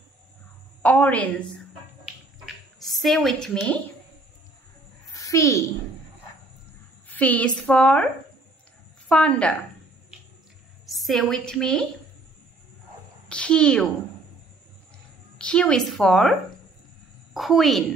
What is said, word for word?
orange. Say with me. Phi. Phi is for panda. Say with me. Q. Q is for queen.